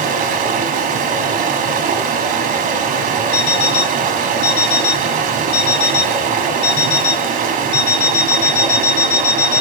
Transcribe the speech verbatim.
(no speech)